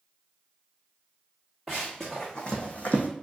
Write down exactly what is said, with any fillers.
(no speech)